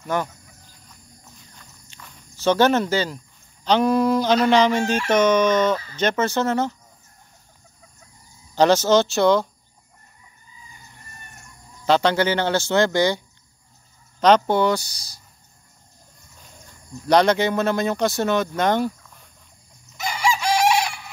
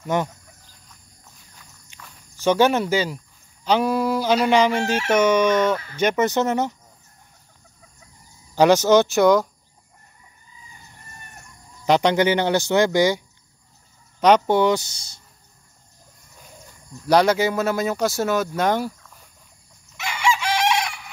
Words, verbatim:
no? So ganun din. Ang ano namin dito, Jefferson, ano? alas otso, tatanggalin ng alas nuwebe, tapos lalagay mo naman yung kasunod ng